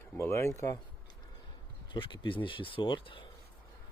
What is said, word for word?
маленька, трошки пізніший сорт.